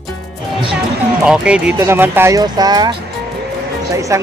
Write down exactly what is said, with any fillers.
Okay, dito naman tayo sa sa isang